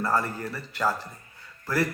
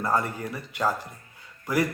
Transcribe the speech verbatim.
ನಾಲಿಗೆಯನ್ನು ಚಾಚ್ರಿ. ಬರೀ